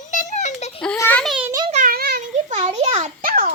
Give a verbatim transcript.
ഞാൻ ഇനിയും കാണാണെങ്കിൽ പറയാട്ടോ.